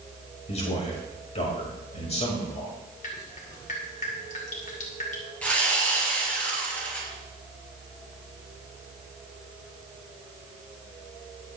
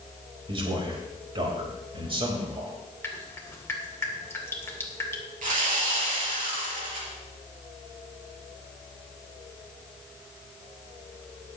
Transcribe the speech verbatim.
his wife, daughter, and son-in-law.